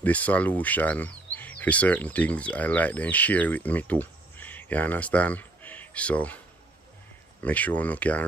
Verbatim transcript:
the solution for certain things, I like them share with me too. You understand? So make sure you can